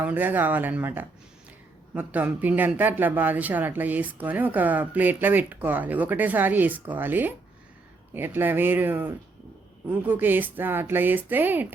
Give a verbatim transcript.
రౌండ్గా కావాలన్నమాట. మొత్తం పిండి అంతా అట్లా బాదుషాలు అట్లా వేసుకొని ఒక ప్లేట్లో పెట్టుకోవాలి. ఒకటేసారి వేసుకోవాలి. ఇట్లా వేరు ఊకుకే వేస్తా అట్లా వేస్తే